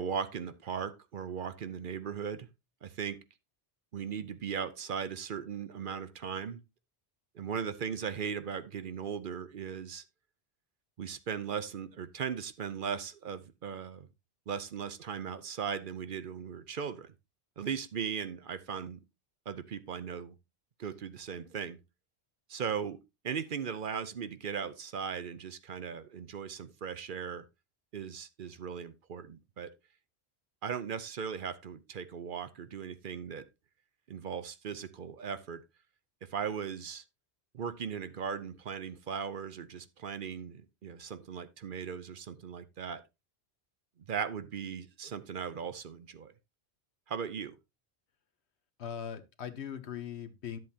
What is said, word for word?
a walk in the park or a walk in the neighborhood. I think we need to be outside a certain amount of time. And one of the things I hate about getting older is we spend less than or tend to spend less of uh, less and less time outside than we did when we were children. At least me, and I found other people I know go through the same thing. So anything that allows me to get outside and just kind of enjoy some fresh air is is really important. But I don't necessarily have to take a walk or do anything that involves physical effort. If I was working in a garden, planting flowers or just planting, you know, something like tomatoes or something like that, that would be something I would also enjoy. How about you? Uh, I do agree. Being